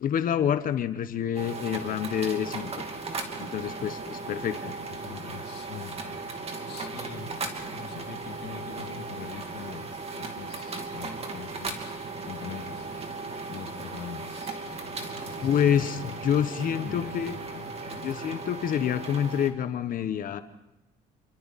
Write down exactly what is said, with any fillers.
Y pues la board también recibe eh, RAM de D D R cinco. Entonces, pues es perfecta. cinco, sí, no sé qué tiene que ver con poner los Pues yo siento que, yo siento que sería como entre gama media.